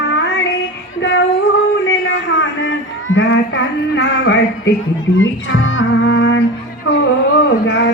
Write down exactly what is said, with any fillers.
आणि गहून लहान गाताना वाटते किती छान हो गा